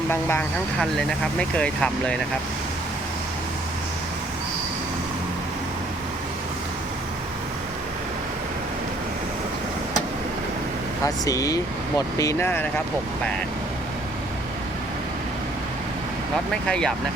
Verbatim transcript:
บางๆทั้งคันเลยนะครับไม่เคยทำเลยนะครับภาษีหมดปีหน้านะครับหกแปดน็อตไม่ขยับนะ